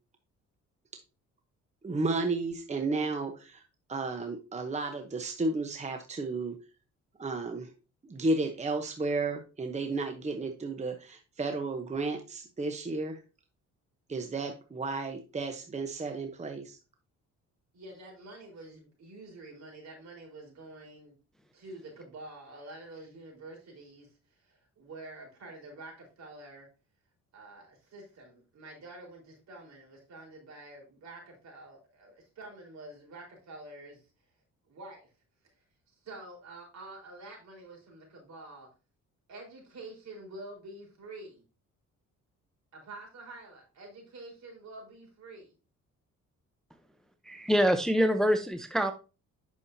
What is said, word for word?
monies, and now um, a lot of the students have to um, get it elsewhere, and they not getting it through the federal grants this year. Is that why that's been set in place? Yeah, that money was usury money. That money was going to the cabal. A lot of those universities were a part of the Rockefeller uh, system. My daughter went to Spelman. It was founded by Rockefeller. Spelman was Rockefeller's wife. So uh, all, all that money was from the cabal. Education will be free. Apostle Hyla, education will be free. Yeah, so universities comp